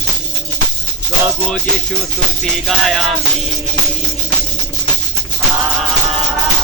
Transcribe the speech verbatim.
प्रभु যিশু স্তুতি গাই আমি।